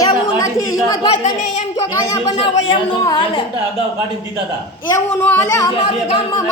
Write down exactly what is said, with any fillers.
એવું નથી હિંમતભાઈ, તમે એમ જો કાયા બનાવો એમ નો હાલે. અગાઉ કાઢી દીધા હતા એવું નો હાલે. અમારા ગામમાં